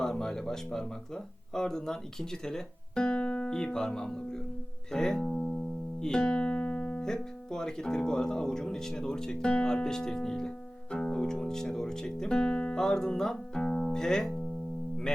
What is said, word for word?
parmağıyla baş parmakla. Ardından ikinci tele i parmağımla vuruyorum. P, i. Hep bu hareketleri bu arada avucumun içine doğru çektim. Arpej tekniğiyle. Avucumun içine doğru çektim. Ardından P,